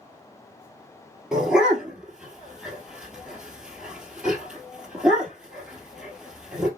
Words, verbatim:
(no speech)